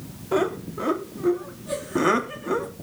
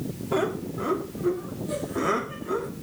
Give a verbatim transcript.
(no speech)